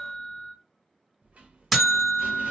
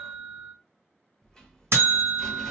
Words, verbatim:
(no speech)